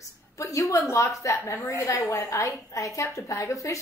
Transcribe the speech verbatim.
But you unlocked that memory that I went, I, I kept a bag of fish